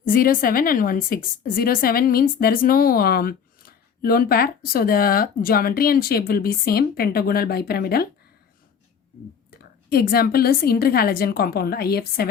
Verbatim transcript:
zero seven and one six. zero seven means there is no um, lone pair, so the geometry and shape will be same, pentagonal bipyramidal. Example is interhalogen compound I F seven.